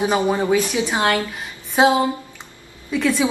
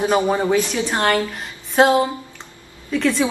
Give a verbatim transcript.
I don't want to waste your time, so you can see